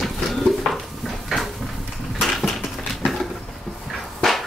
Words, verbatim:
(no speech)